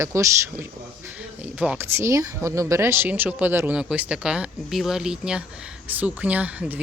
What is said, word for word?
Також в акції одну береш, іншу в подарунок. Ось така біла літня сукня.